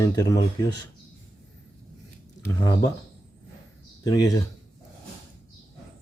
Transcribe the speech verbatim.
Yung thermal fuse. Ang haba. Ito na guys.